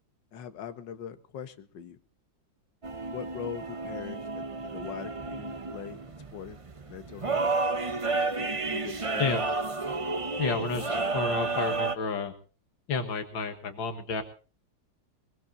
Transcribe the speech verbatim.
I have I have another question for you. What role do parents and the wider community play in supporting mental health? Yeah, yeah. When I was growing up, I remember, uh, yeah, my, my, my mom and dad